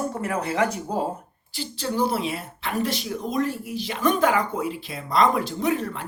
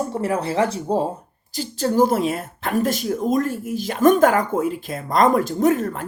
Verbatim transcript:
헌금이라고 해가지고 지적 노동에 반드시 어울리지 않는다라고 이렇게 마음을 좀 머리를 많이